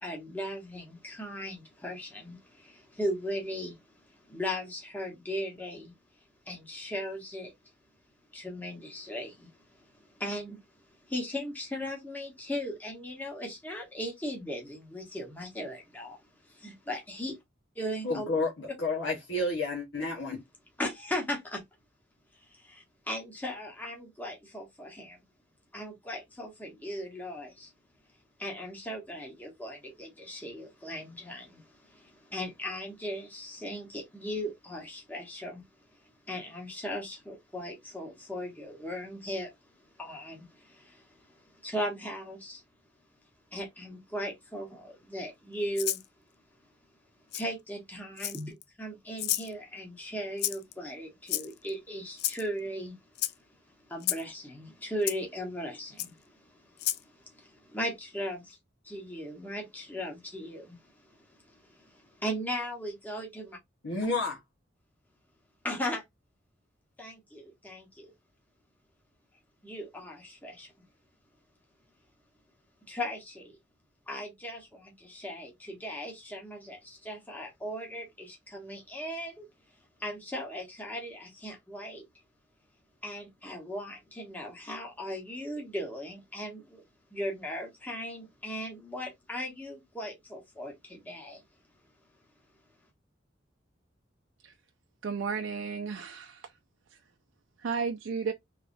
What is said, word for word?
a loving, kind person who really loves her dearly and shows it tremendously. And he seems to love me too. And you know, it's not easy living with your mother-in-law, but he's doing well, girl, girl, I feel you on that one. And so I'm grateful for him. I'm grateful for you, Lois. And I'm so glad you're going to get to see your grandson. And I just think that you are special. And I'm so, so grateful for your room here on Clubhouse. And I'm grateful that you take the time to come in here and share your gratitude. It is truly a blessing, truly a blessing. Much love to you, much love to you. And now we go to my... Mwah! Thank you, thank you. You are special. Tracy, I just want to say today some of that stuff I ordered is coming in. I'm so excited, I can't wait. And I want to know, how are you doing and your nerve pain, and what are you grateful for today? Good morning. Hi, Judith.